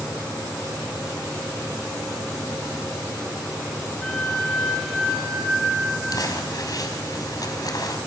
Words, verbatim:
(no speech)